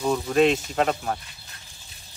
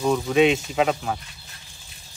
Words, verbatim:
ঘুর ঘুরে এসি পাঠাত মাছ